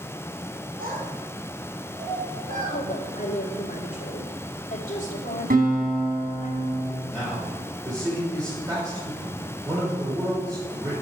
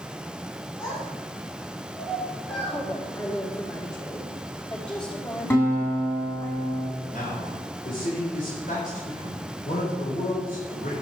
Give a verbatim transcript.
Now, the city is fast becoming one of the world's greatest.